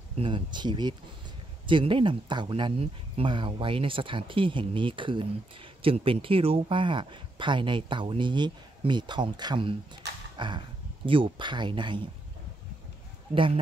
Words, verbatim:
เนินชีวิตจึงได้นำเต่านั้นมาไว้ในสถานที่แห่งนี้คืนจึงเป็นที่รู้ว่าภายในเต่านี้มีทองคำ อ, อยู่ภายในดัง